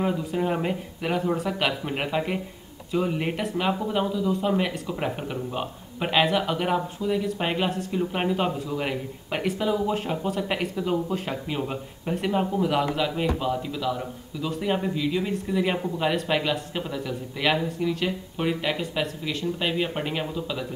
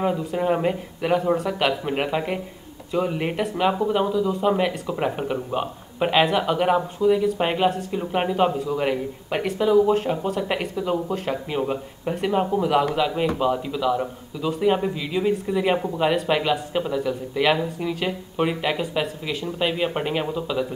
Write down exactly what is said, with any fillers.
और दूसरे में हमें ज़रा थोड़ा सा कर्व मिल रहा है, ताकि जो लेटेस्ट मैं आपको बताऊं तो दोस्तों मैं इसको प्रेफर करूंगा। पर एज अ अगर आप उसको देखिए स्पाई ग्लासेस की लुक लानी तो आप इसको करेंगे, पर इस पर लोगों को शक हो सकता है, इस पर लोगों को शक नहीं होगा। वैसे मैं आपको मजाक मजाक में एक बात ही बता रहा हूँ। तो दोस्तों यहाँ पे वीडियो भी जिसके जरिए आपको बकायदा स्पाई ग्लासेस का पता चल सकता है, या फिर इसके नीचे थोड़ी टैक स्पेसिफिकेशन बताई हुई आप पढ़ेंगे आपको तो पता चल